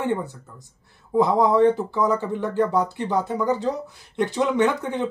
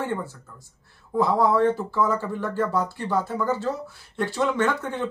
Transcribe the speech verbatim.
नहीं बन सकता वैसा। वो हवा हो या तुक्का वाला कभी लग गया बात की बात है, मगर जो एक्चुअल मेहनत करके जो